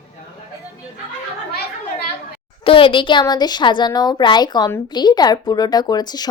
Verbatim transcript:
তো এদিকে আমাদের সাজানো প্রায় কমপ্লিট, আর পুরোটা করেছে